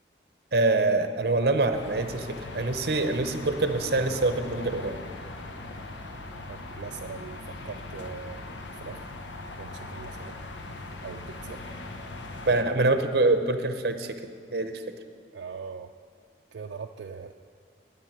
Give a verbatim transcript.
آه انا والله ما اعرف، ما هي دي الفكره. انا نفسي انا نفسي برجر، بس انا لسه واكل برجر قريب. طب مثلا فكرت آه، فراخ فرايد تشيكن مثلا او بيتزا؟ ما انا ما أنا واكل برجر فرايد تشيكن، هي دي الفكره. اه كده ضربت